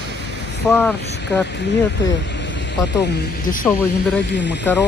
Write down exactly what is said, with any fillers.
фарш, котлеты, потом дешевые недорогие макароны.